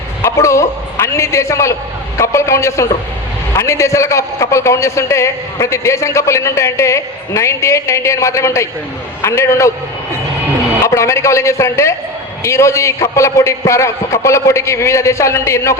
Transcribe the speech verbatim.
అప్పుడు అన్ని దేశాలు కప్పలు కౌంట్ చేస్తుంటారు. అన్ని దేశాల కప్పలు కౌంట్ చేస్తుంటే ప్రతి దేశం కప్పలు ఎన్ని ఉంటాయంటే నైంటీ ఎయిట్ నైంటీ ఎయిట్ మాత్రమే ఉంటాయి, హండ్రెడ్ ఉండవు. అప్పుడు అమెరికా వాళ్ళు ఏం చేస్తారంటే ఈరోజు ఈ కప్పల పోటీ ప్రారంభ కప్పల పోటీకి వివిధ దేశాల నుండి ఎన్నో